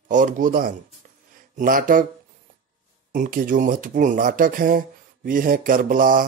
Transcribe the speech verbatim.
और गोदान। नाटक, उनके जो महत्वपूर्ण नाटक हैं वे हैं करबला,